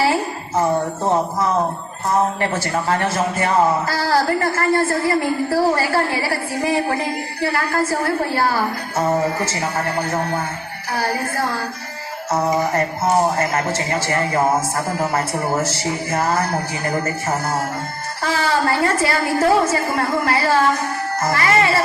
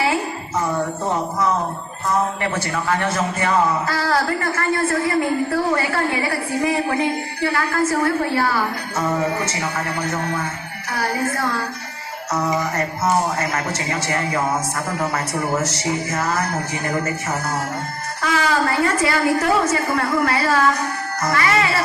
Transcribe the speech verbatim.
Ờ, tôi không, không, nên bọn chị nó cá nhau giống theo à? Ờ, bên nó cá nhau giống theo mình tu, ấy còn nhớ đây còn chỉ mê của nên nhiều cá cá giống ấy bây giờ. Ờ, cô chị nó cá nhau bằng giống mà. Ờ, lên sao? Ờ, em họ, em lại bọn chị nhau chế nhỏ, sáu tuần rồi mày chú lúa xí nhá, một gì này luôn để chờ nó. Ờ, mày nhớ chế mình tu, chế của mày hôm mày rồi. Mày